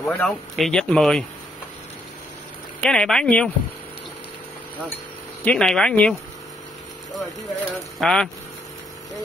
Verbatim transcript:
Mới đâu? Y Z mười. Cái này bán nhiêu? À. Chiếc này bán nhiêu? À.